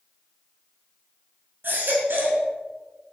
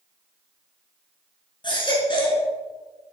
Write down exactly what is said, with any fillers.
(no speech)